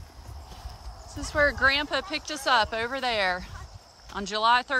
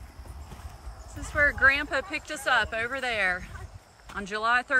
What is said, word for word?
This is where Grandpa picked us up over there on July thirteenth.